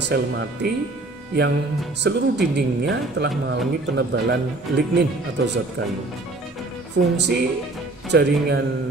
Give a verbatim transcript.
sel mati yang seluruh dindingnya telah mengalami penebalan lignin atau zat kayu. Fungsi jaringan